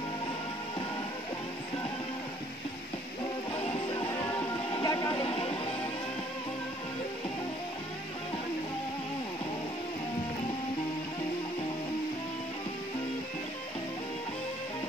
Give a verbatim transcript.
(no speech)